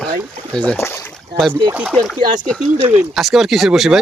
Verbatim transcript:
ভাই এই যে ভাই আজকে কি কি আজকে কি উঠাবেন আজকে আবার কিসের বসি ভাই